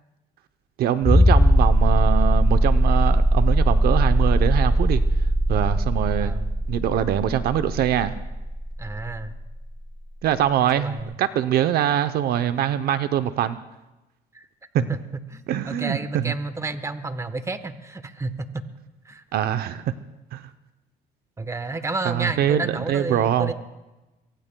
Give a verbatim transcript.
Thì ông nướng trong vòng ờ, một trăm ờ, ông nướng trong vòng cỡ hai mươi đến hai mươi lăm phút đi. Rồi xong rồi À, nhiệt độ là để một trăm tám mươi độ C nha. à, Thế là xong rồi. rồi. Cắt từng miếng ra xong rồi mang mang cho tôi một phần. Ok, tôi kem tôi mang trong phần nào để khác nha. À, Ok, thế cảm ơn ông à nha. Tôi thế, đánh đủ thế tôi, tôi đi. bro.